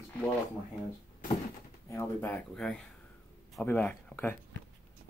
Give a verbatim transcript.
Blood off my hands. And I'll be back, okay? I'll be back, okay?